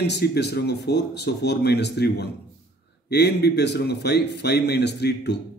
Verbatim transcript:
and C பேசுறவங்க four, so four minus three, one. A and B பேசுறவங்க five, five minus three, two.